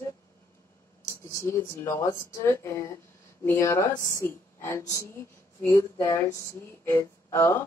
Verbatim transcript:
she is lost uh, near a sea, and she feels that she is a